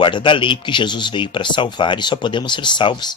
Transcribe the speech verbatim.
guarda da lei, porque Jesus veio para salvar e só podemos ser salvos